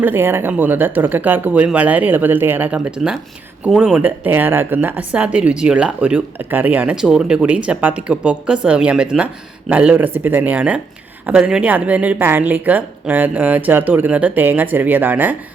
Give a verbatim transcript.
നമ്മൾ തയ്യാറാക്കാൻ പോകുന്നത് തുടക്കക്കാർക്ക് പോലും വളരെ എളുപ്പത്തിൽ തയ്യാറാക്കാൻ പറ്റുന്ന കൂണ് കൊണ്ട് തയ്യാറാക്കുന്ന അസാധ്യ രുചിയുള്ള ഒരു കറിയാണ്. ചോറിൻ്റെ കൂടിയും ചപ്പാത്തിക്കൊപ്പം ഒക്കെ സെർവ് ചെയ്യാൻ പറ്റുന്ന നല്ലൊരു റെസിപ്പി തന്നെയാണ്. അപ്പോൾ അതിനുവേണ്ടി ആദ്യമേ തന്നെ ഒരു പാനിലേക്ക് ചേർത്ത് കൊടുക്കുന്നത് തേങ്ങ ചിരവിയതാണ്.